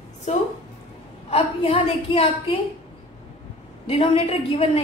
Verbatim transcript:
सो so, अब यहाँ देखिए आपके डिनोमिनेटर गिवन नहीं